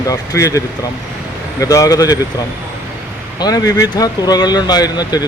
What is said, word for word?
രാഷ്ട്രീയ ചരിത്രം, ഗതാഗത ചരിത്രം, അങ്ങനെ വിവിധ തുറകളിലുണ്ടായിരുന്ന ചരിത്രം